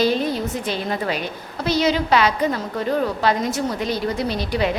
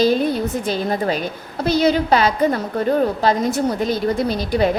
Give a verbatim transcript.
Daily use ചെയ്യുന്നത് വഴി. അപ്പോൾ ഈ ഒരു പാക്ക് നമുക്കൊരു പതിനഞ്ച് മുതൽ ഇരുപത് മിനിറ്റ് വരെ